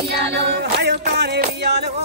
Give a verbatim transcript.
ఉయ్యాలో